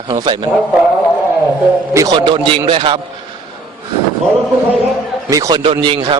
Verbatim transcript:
สงสัยมันมีคนโดนยิงด้วยครับมีคนโดนยิงครับ